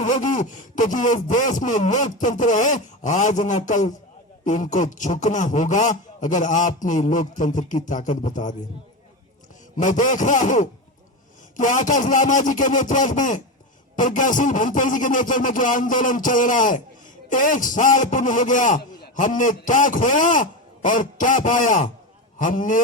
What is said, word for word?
रहेगी कि जो इस देश में लोकतंत्र है, आज न कल इनको झुकना होगा अगर आपने लोकतंत्र की ताकत बता दी। मैं देख रहा हूं कि आकाश लामा जी के नेतृत्व में, प्रज्ञाशील भंते जी के नेतृत्व में जो आंदोलन चल रहा है, एक साल पूर्ण हो गया। हमने क्या खोया और क्या पाया? हमने